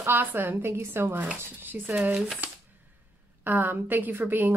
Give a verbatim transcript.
Awesome. Thank you so much. She says, um, thank you for being